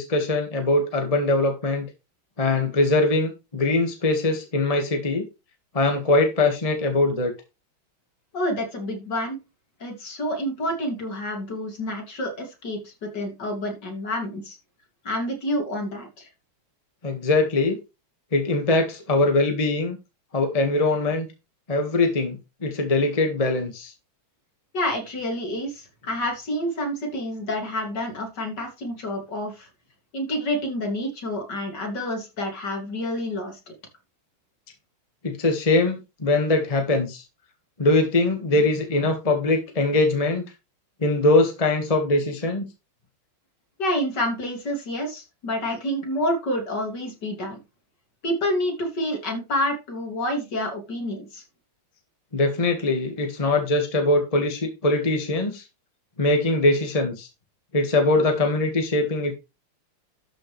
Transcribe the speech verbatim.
Discussion about urban development and preserving green spaces in my city. I am quite passionate about that. Oh, that's a big one. It's so important to have those natural escapes within urban environments. I'm with you on that. Exactly. It impacts our well being, our environment, everything. It's a delicate balance. Yeah, it really is. I have seen some cities that have done a fantastic job of integrating the nature and others that have really lost it. It's a shame when that happens. Do you think there is enough public engagement in those kinds of decisions? Yeah, in some places, yes, but I think more could always be done. People need to feel empowered to voice their opinions. Definitely, it's not just about politi- politicians making decisions, it's about the community shaping it.